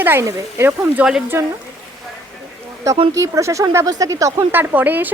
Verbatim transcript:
দায় নেবে এরকম জলের জন্য? তখন কি প্রশাসন ব্যবস্থা কি তখন তারপরে এসে